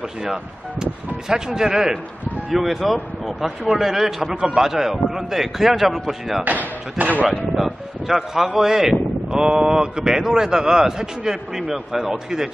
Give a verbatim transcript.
것이냐. 이 살충제를 이용해서 어, 바퀴벌레를 잡을 건 맞아요. 그런데 그냥 잡을 것이냐? 절대적으로 아닙니다. 자, 과거에 어, 그 맨홀에다가 살충제를 뿌리면 과연 어떻게 될지